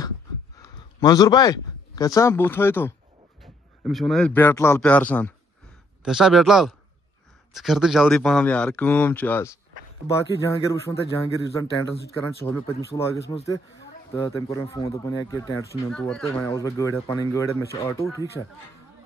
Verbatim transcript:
मंजूर भाई कैसा बूथ है तो अमिस बैट लाल प्यार सान कैसा बैट लाल कर तो जल्दी पहम यार कम आज बाकी जहांगीर वो ते जहांगीर उस टेंटन सर सो मे पतमिस व्लॉगस मज तो तम कोर फोन दोपन या टेंट नीन तौर तो वह बह गाड़ी पन गाड़ी मे आटो ठीक है